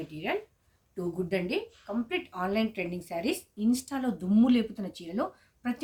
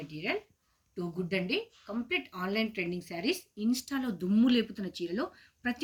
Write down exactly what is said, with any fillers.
Material too good అండి. Complete online trending saris, ఇన్స్టాలో దుమ్ము లేపుతున్న చీరలు, ప్రతి